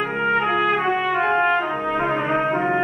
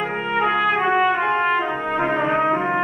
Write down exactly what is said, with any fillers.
(no speech)